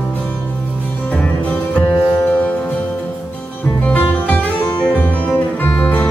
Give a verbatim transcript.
(no speech)